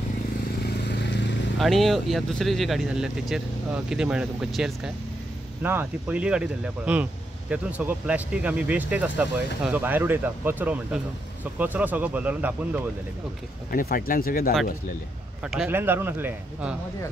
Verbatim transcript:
आणि ह्या दुसरी जी गाडी जाल्ल्या तेचेर कितें मेळ्ळें तुमकां चेअर्स काय ना ती पहिली गाडी जाल्ल्या पळय तेतून सगळो प्लास्टीक आमी वेस्टेज आसता पळय जो भायर उडयता कचरो म्हणटा तो कचरो सगळो भरलेलो धापून दवरलेले ओके आणि फाटल्यान सगळे दारू आसलेले फाटल्यान दारू नासले